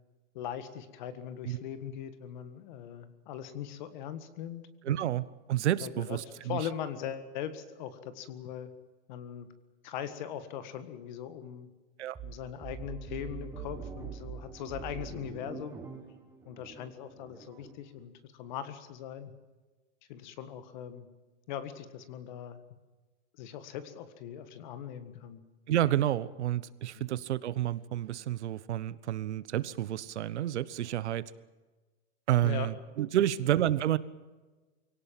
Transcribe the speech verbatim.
Leichtigkeit, wie man durchs Leben geht, wenn man, äh, alles nicht so ernst nimmt. Genau. Und Da selbstbewusst, gehört finde vor ich. allem man selbst auch dazu, weil man kreist ja oft auch schon irgendwie so um Ja. um seine eigenen Themen im Kopf und so hat so sein eigenes Universum und da scheint es oft alles so wichtig und dramatisch zu sein. Ich finde es schon auch, ähm, ja, wichtig, dass man da sich auch selbst auf die auf den Arm nehmen kann. Ja, genau. Und ich finde, das zeugt auch immer von 'n bisschen so von von Selbstbewusstsein, ne, Selbstsicherheit. Ja. Ähm, natürlich, wenn man wenn man